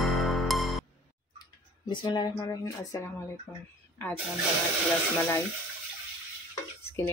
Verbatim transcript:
बिस्मिल्लाहिर्रहमानिर्रहीम। अस्सलाम वालेकुम। आज हम बनाएंगे रसमलाई। इसके लिए